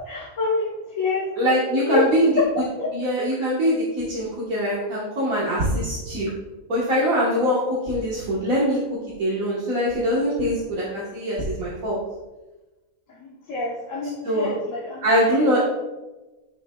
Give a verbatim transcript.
Yes. Like you can be in the good yeah, you can be in the kitchen cooking and I can come and assist you. But if I know I'm the one cooking this food, let me cook it alone. So that if it doesn't taste good, I can say yes, it's my fault. Yes. I mean, So yes. Like I'm I do not